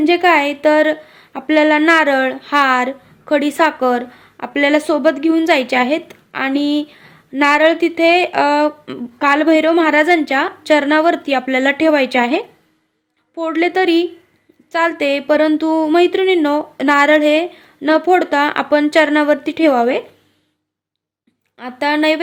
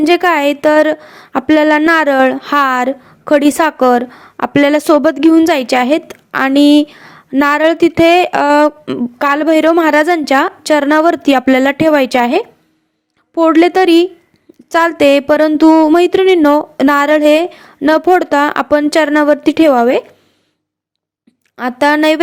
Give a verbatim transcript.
म्हणजे काय तर आपल्याला नारळ, हार, खडीसाखर आपल्याला सोबत घेऊन जायचे आहेत आणि नारळ तिथे कालभैरव महाराजांच्या चरणावरती आपल्याला ठेवायचे आहे. फोडले तरी चालते, परंतु मैत्रिणींनो नारळ हे न फोडता आपण चरणावरती ठेवावे. आता नैवेद्य